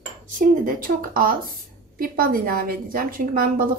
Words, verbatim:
Şimdi de çok az bir bal ilave edeceğim. Çünkü ben balı